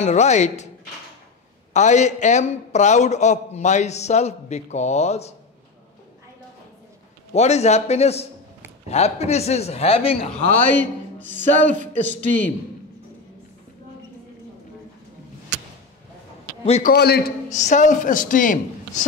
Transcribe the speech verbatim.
Right, I am proud of myself because I love myself. What is happiness? Happiness is having high self-esteem. We call it self-esteem.